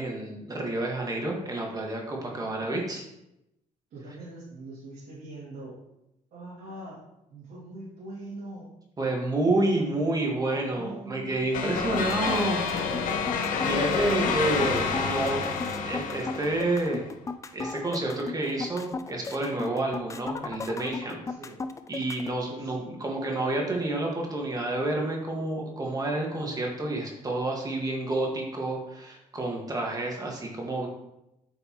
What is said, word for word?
en Río de Janeiro, en la playa Copacabana Beach. Ryan, lo, lo estuviste viendo. Ah, fue muy bueno. Fue muy, muy bueno. Me quedé impresionado. Mira que, eh, no, e- este, este concierto que hizo es por el nuevo álbum, ¿no? El de Mayhem. Sí, Y no, no- como que no había tenido la oportunidad de verme cómo, cómo era el concierto y es todo así bien gótico, con trajes así como